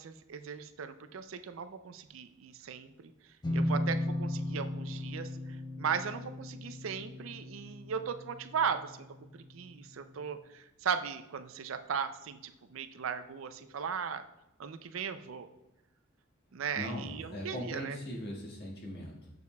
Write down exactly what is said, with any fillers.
exercitando, porque eu sei que eu não vou conseguir ir sempre. Eu vou até que vou conseguir alguns dias, mas eu não vou conseguir sempre e eu tô desmotivado, assim, eu tô com preguiça, eu tô, sabe, quando você já tá, assim, tipo, meio que largou, assim, falar, ah, ano que vem eu vou, né? Não, e eu não é queria, né? É compreensível esse sentimento.